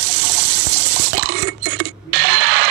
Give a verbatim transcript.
(no speech)